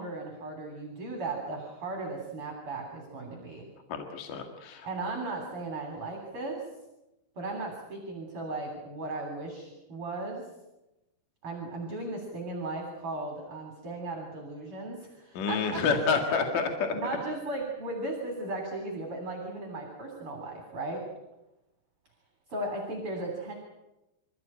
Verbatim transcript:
harder and harder you do that, the harder the snapback is going to be. one hundred percent. And I'm not saying I like this, but I'm not speaking to like what I wish was. I'm, I'm doing this thing in life called um, staying out of delusions. Mm. Not just like with this, this is actually easier, but in like even in my personal life, right? So I think there's a tendency